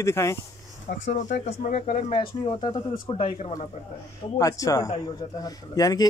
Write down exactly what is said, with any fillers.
दिखाएं। अक्सर होता है कस्टमर का कलर मैच नहीं होता है तो फिर उसको डाई करवाना पड़ता है, तो वो अच्छा डाई हो जाता है हर कलर। यानी कि